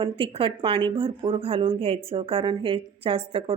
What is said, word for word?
पण तिखट पाणी भरपूर घालून घ्यायचं, कारण हे जास्त करून